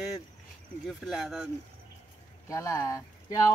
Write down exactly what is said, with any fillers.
Gift लाया था। क्या लाया? क्या